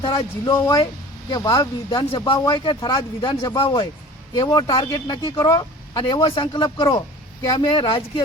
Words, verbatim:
થરાદ જિલ્લો હોય કે વાવ વિધાનસભા હોય કે થરાદ વિધાનસભા હોય એવો ટાર્ગેટ નક્કી કરો અને એવો સંકલ્પ કરો કે અમે રાજકીય